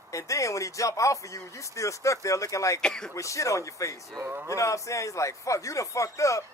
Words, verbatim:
And then when he jump off of you, you still stuck there looking like with shit on your face. Uh-huh. You know what I'm saying? He's like, fuck, you done fucked up.